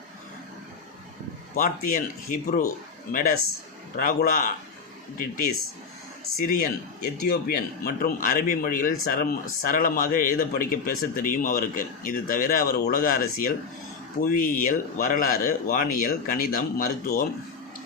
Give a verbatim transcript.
பார்த்தியன், Hebrew, மெடஸ், Dracula டிட்டிஸ், Syrian, Ethiopian மற்றும் அரபி மொழிகளில் சரம் சரளமாக எழுத படிக்க பேச தெரியும் அவருக்கு. இது தவிர அவர் உலக அரசியல், புவியியல், வரலாறு, வானியல், கணிதம், மருத்துவம்,